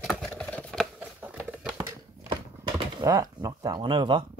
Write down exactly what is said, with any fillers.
That knocked that one over.